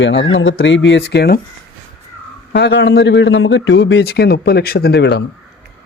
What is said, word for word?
അത് നമുക്ക് three B H K ആണ്. ആ കാണുന്നൊരു വീട് നമുക്ക് ടു ബി എച്ച് കെ മുപ്പത് ലക്ഷത്തിൻ്റെ വീടാണ്.